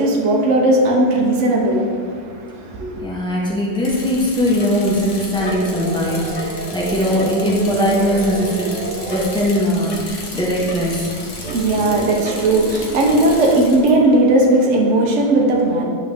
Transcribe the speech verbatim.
This workload is unreasonable. Yeah, actually, this leads to, you know, misunderstanding sometimes. Like, you know, Indian politeness versus Western uh, directness. Yeah, that's true. And you know, the Indian leaders mix emotion with the